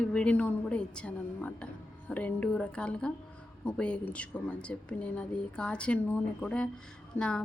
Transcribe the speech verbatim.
విడి నూనె కూడా ఇచ్చాను అనమాట. రెండు రకాలుగా ఉపయోగించుకోమని చెప్పి నేను అది కాచిన నూనె కూడా నా